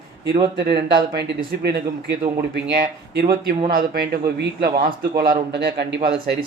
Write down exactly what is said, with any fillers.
இருபத்தி ரெண்டாவது பாயிண்ட் டிசிப்ளினுக்கு முக்கியத்துவம் கொடுப்பீங்க. இருபத்தி மூணாவது பாயிண்ட் உங்கள் வீட்டில் வாஸ்து கோளாறு உண்டுங்க, கண்டிப்பாக அதை சரி